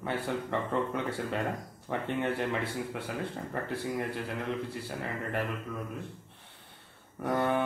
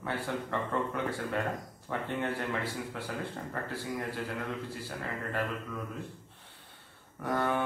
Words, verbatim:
Myself, Doctor Utpal Kishore Bera, working as a medicine specialist and practicing as a general physician and a diabetologist. Uh,